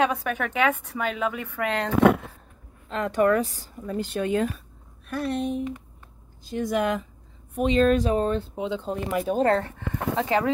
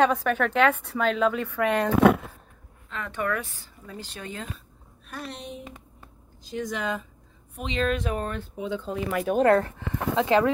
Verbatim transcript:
I have a special guest, my lovely friend uh, Taurus. Let me show you. Hi. She's a uh, four years old border collie, my daughter. Okay, I really